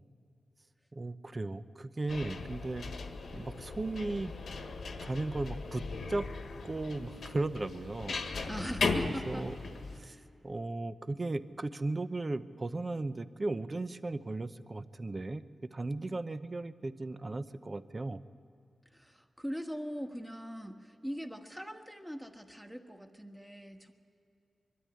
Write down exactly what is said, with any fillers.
어 그래요. 그게 근데 막 손이 가는 걸 막 붙잡고 막 그러더라고요. 그래서 어 그게 그 중독을 벗어나는 데 꽤 오랜 시간이 걸렸을 것 같은데 그게 단기간에 해결이 되진 않았을 것 같아요. 그래서 그냥 이게 막 사람들마다 다 다를 것 같은데